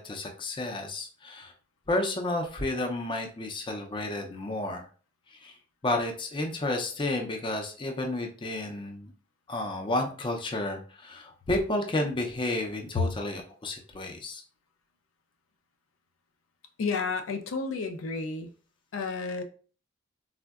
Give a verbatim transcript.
to success, personal freedom might be celebrated more. But it's interesting because even within uh, one culture, people can behave in totally opposite ways. Yeah, I totally agree. Uh,